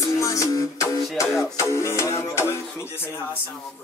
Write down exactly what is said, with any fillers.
Shit, I got. Man, real quick, let me just say how I sound real quick.